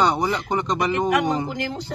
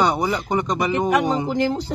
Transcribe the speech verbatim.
Wala ko lang kabalong. Ang kunin mo sa